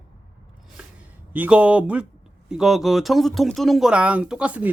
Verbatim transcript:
이거 물 이거 그 청수통 뚫는 거랑 똑같습니다.